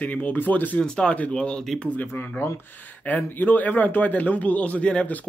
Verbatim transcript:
anymore. Before the season started, well, they proved everyone wrong. And, you know, everyone thought that Liverpool also didn't have the squad